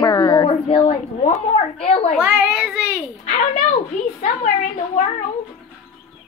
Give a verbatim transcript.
One more village. One more village. Where is he? I don't know. He's somewhere in the world.